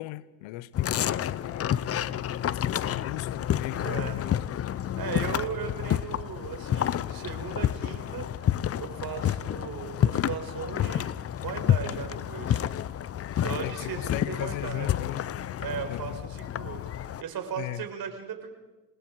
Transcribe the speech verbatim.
Bom, né? Mas acho que tem que ser. É, eu, eu treino assim, de segunda a quinta, eu faço musculação e Muay Thai já depois. Então a gente você consegue fazer junto. É, eu faço cinco. Eu só faço de segunda a quinta porque